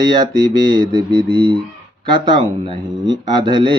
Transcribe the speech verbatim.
यति वेद विधि कतौ नहीं अधले